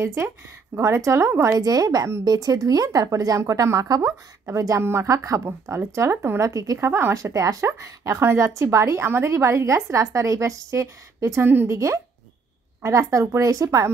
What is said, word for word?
এই যে ঘরে চলো, ঘরে যেয়ে বেছে ধুয়ে তারপরে জাম কটা মাখাবো, তারপরে জাম মাখা খাবো। তাহলে চলো তোমরা কে কে খাবো আমার সাথে আসো। এখন যাচ্ছি বাড়ি, আমাদেরই বাড়ির গাছ, রাস্তার এই পাশে পেছন দিকে, রাস্তার উপরে এসে